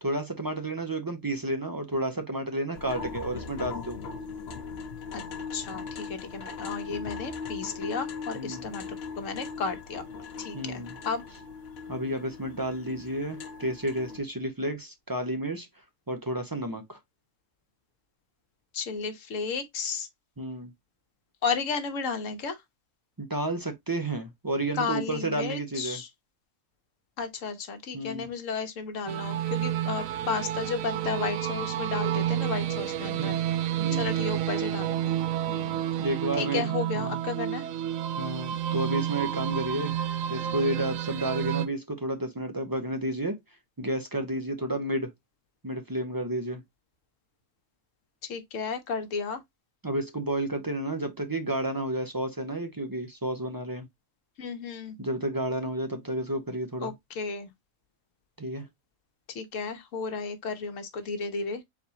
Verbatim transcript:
थोड़ा सा टमाटर लेना जो एकदम पीस लेना, और थोड़ा सा टमाटर लेना काट के और इसमें डाल दो। अच्छा ठीक है ठीक है, मैं आ, ये मैंने पीस लिया और इस टमाटर को मैंने काट दिया। ठीक है, अब अभी अब इसमें डाल दीजिए टेस्टी टेस्टी चिली फ्लेक्स, काली मिर्च और थोड़ा सा नमक। चिली फ्लेक्स, हम्म ऑरिगेनो भी डालना है क्या? डाल सकते हैं, ऑरिगेनो तो ऊपर से डालने की चीज है। अच्छा अच्छा ठीक है, नहीं मुझे लगा इसमें भी डालना हो, क्योंकि आ, पास्ता जो बनता है व्हाइट सॉस में डाल देते हैं ना, व्हाइट सॉस में अंदर। चलो ठीक है, ऊपर से डालूंगी। ठीक है, हो गया। अब क्या करना है? तो अभी इसमें एक काम करिए, इसको ये डाल सब डाल के ना अभी इसको थोड़ा दस मिनट तक पकने दीजिए। गैस कर दीजिए थोड़ा मिड मिड फ्लेम कर दीजिए। ठीक है, कर दिया। अब इसको बॉईल करते रहना जब तक ये गाढ़ा ना हो जाए। सॉस है ना ये, क्योंकि सॉस बना रहे हैं, हम्म जब तक गाढ़ा ना हो जाए तब तक इसको करिए थोड़ा। ओके ठीक है। ठीक है, हो रहा है, कर रही हूँ मैं इसको धीरे धीरे।